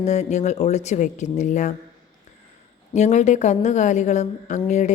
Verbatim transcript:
എന്ന് ഞങ്ങൾ ഒളിച്ചു വയ്ക്കുന്നില്ല. ഞങ്ങളുടെ കന്നുകാലികളും അങ്ങയുടെ